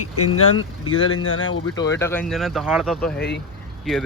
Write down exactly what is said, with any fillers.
Engine diesel engine है, वो भी टोयोटा का इंजन है, दहाड़ता तो है ही। ये